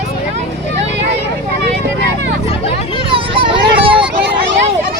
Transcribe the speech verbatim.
Ito